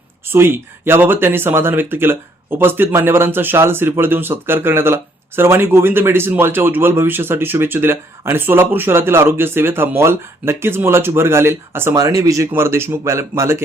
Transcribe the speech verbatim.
सोयी याबाबत त्यांनी समाधान व्यक्त केलं। उपस्थित मान्यवरांचा शाल श्रीफळ देऊन सत्कार करण्यात आला। सर्वांनी गोविंद मेडिसिन मॉलच्या उज्ज्वल भविष्यासाठी शुभेच्छा दिल्या आणि सोलापूर शहरातील आरोग्य सेवेत हा मॉल नक्कीच मोलाची भर घालेल असं माननीय विजयकुमार देशमुख मालक